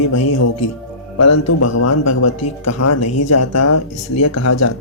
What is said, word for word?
वहीं होगी, परंतु भगवान भगवती कहाँ नहीं जाता इसलिए कहा जाता